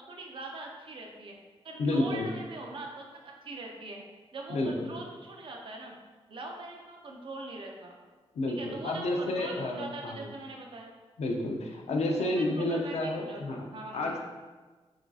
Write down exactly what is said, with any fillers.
थोड़ी ज़्यादा अच्छी रहती है। कंट्रोल्ड बिल्कुल। वे में हो ना तब तक अच्छी रहती है। जब वो बिल्कुल। कंट्रोल छूट जाता है ना, लव मैरिज में वो कंट्रोल नहीं रहता। ठीक है? तो बिल्कुल, वो अब जब जैसे कंट्रोल हाँ, छूट जाता है तो हाँ, जैसे मैंने बताया, बिल्कुल। अब जैसे वो फिर मुझे हो जाता है लगता कि है, चलो हाँ, हाँ, हाँ, आज बोलो।